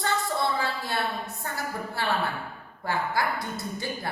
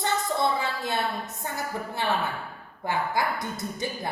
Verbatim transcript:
seorang yang sangat berpengalaman, bahkan dididik